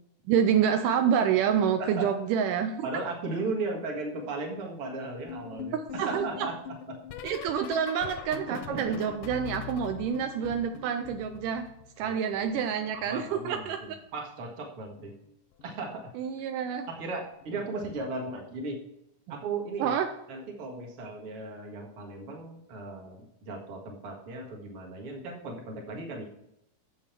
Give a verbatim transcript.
Jadi nggak sabar ya mau ke Jogja ya. Padahal aku dulu nih yang pengen ke Palembang padahal ya awalnya. Iya kebetulan banget kan kakak dari Jogja nih. Aku mau dinas bulan depan ke Jogja. Sekalian aja nanya kan. Pas cocok berarti. Iya. Akhirnya ini aku masih jalan lagi nih. Aku ini Hah? nanti kalau misalnya yang Palembang eh, jadwal tempatnya atau gimana ya nanti aku kontak-kontak lagi kali.